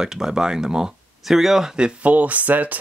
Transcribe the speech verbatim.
by buying them all. So here we go, the full set